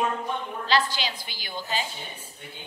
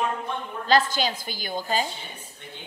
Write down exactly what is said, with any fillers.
Last chance for you, okay? Last chance. Okay.